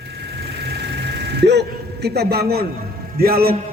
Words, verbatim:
Yuk kita bangun dialog